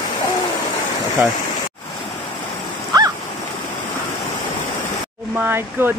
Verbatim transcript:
Okay. Oh my goodness.